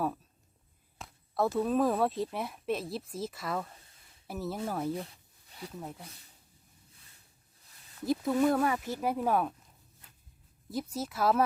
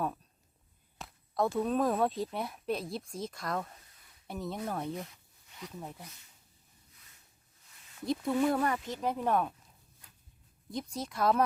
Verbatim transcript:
เอาถุงมือมาผิดไหมไปยิบสีขาวอันนี้ยังหน่อยอยู่ผิดไว้ก่อนยิบถุงมือมาผิดไหมพี่น้องยิบสีขาวมา